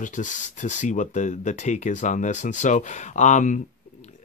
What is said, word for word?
to to see what the the take is on this. And so um